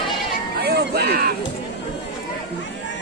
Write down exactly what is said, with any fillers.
Ayo, Pak.